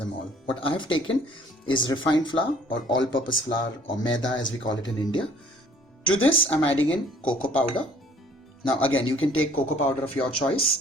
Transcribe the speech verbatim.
them all. What I have taken is refined flour or all-purpose flour or maida as we call it in India. To this I'm adding in cocoa powder. Now again, you can take cocoa powder of your choice.